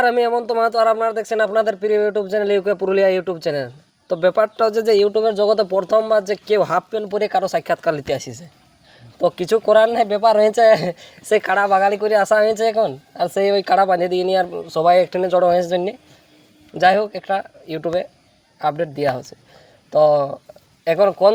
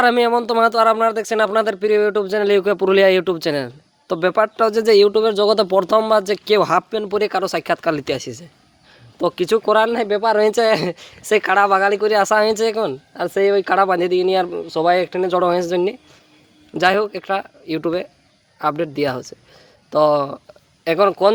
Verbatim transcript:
আমি হেমন্ত মাহাতো আর আপনারা দেখছেন আপনাদের প্রিয় YouTube channel UK Purulia YouTube channel. তো ব্যাপারটা হচ্ছে যে ইউটিউবের জগতে প্রথমবার যে কেউ হাফ প্যান্ট পরে কারো সাক্ষাৎকার নিতে আসিছে, তো কিছু করার নাই, ব্যাপার হয়েছে সেই কাড়া বাগালি করে আসা হয়েছে এখন, আর সেই ওই কাড়া বাঁধে দিয়ে নিয়ে আর সবাই একখানে জড়ো হয়েছে জন্য যাই হোক একটা ইউটিউবে আপডেট দেওয়া হয়েছে। তো এখন কোন